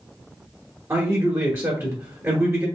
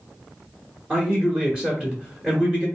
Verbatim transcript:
I eagerly accepted, and we began